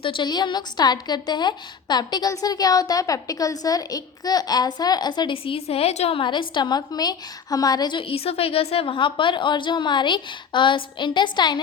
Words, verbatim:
तो चलिए हम लोग स्टार्ट करते हैं। पेप्टिक अल्सर क्या होता है? पेप्टिक अल्सर एक ऐसा ऐसा डिसीज़ है जो हमारे स्टमक में, हमारे जो ईसोफेगस है वहाँ पर, और जो हमारी इंटेस्टाइन है